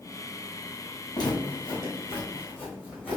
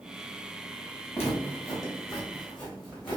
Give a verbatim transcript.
(no speech)